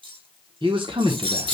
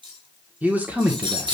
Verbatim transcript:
He was coming to that.